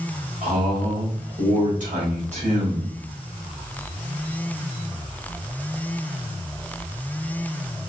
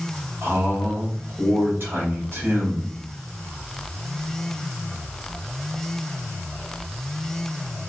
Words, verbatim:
Ah, poor Tiny Tim.